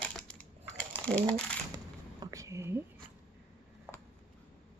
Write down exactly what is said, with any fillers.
Oh, okay.